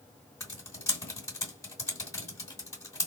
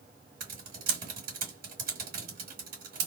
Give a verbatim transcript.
(no speech)